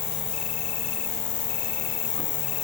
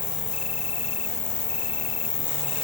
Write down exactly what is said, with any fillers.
(no speech)